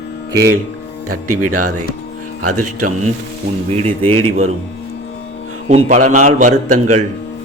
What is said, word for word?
கேள், தட்டிவிடாதே. அதிர்ஷ்டம் உன் வீடு தேடி வரும். உன் பல நாள் வருத்தங்கள்